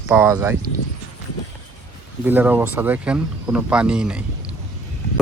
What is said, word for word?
পাওয়া যায়। বিলের অবস্থা দেখেন, কোনো পানিই নেই।